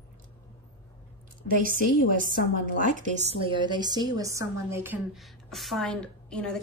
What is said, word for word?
they see you as someone like this, Leo. They see you as someone they can find, you know, they